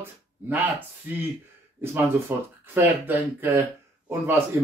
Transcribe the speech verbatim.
Nazi, ist man sofort Querdenker und was immer.